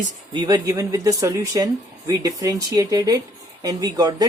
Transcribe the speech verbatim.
We were given with the solution, we differentiated it and we got the